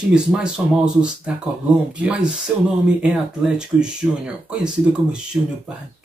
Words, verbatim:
times mais famosos da Colômbia, mas seu nome é Atlético Júnior, conhecido como Júnior Barranquilla.